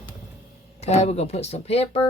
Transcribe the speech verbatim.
Okay, we're going to put some pepper.